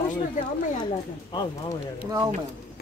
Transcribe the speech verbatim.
Hoş mu de alma yerlerden. Alma alma yerlerden. Bunu almayalım.